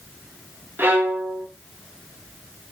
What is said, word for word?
(no speech)